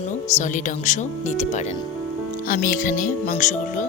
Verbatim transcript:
কোনো সলিড অংশ নিতে পারেন। আমি এখানে মাংসগুলো